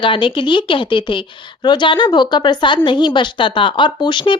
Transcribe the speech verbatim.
लगाने के लिए कहते थे। रोजाना भोग का प्रसाद नहीं बचता था और पूछने